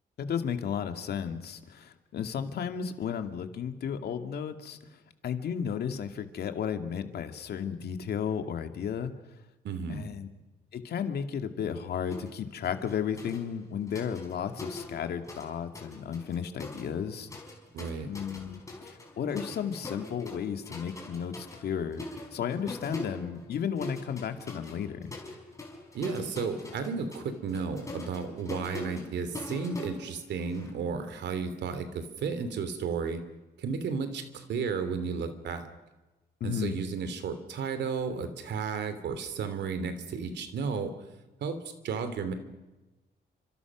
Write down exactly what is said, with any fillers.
That does make a lot of sense. And sometimes when I'm looking through old notes, I do notice I forget what I meant by a certain detail or idea, hmm and it can make it a bit hard to keep track of everything when there are lots of scattered thoughts and unfinished ideas. Right. Mm, What are some simple ways to make the notes clearer so I understand them even when I come back to them later? Yeah, so adding a quick note about why an idea seemed interesting or how you thought it could fit into a story can make it much clearer when you look back. And so Hmm. using a short title, a tag, or summary next to each note helps jog your memory